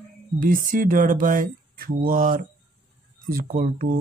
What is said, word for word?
B C divided by Q R is equal to